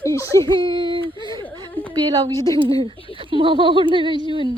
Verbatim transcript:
İşin. Bir elav gidelim. Mama orada kaçıyor.